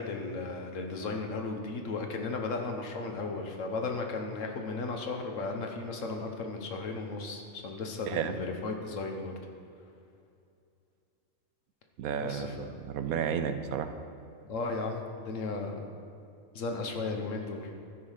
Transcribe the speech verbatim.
لل- للديزاين من اول وجديد، وأكننا بدأنا المشروع من الأول، فبدل ما كان هياخد مننا شهر بقالنا فيه مثلا أكتر من شهرين ونص عشان لسه ياه، بنفيريفاي الديزاين برضه. بس ده ف ربنا يعينك بصراحة. اه يا عم الدنيا زنقة شوية اليومين دول.